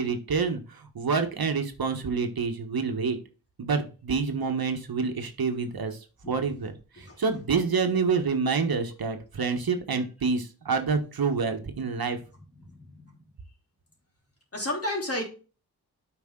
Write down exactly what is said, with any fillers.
return, work and responsibilities will wait, but these moments will stay with us forever. So, this journey will remind us that friendship and peace are the true wealth in life. And sometimes I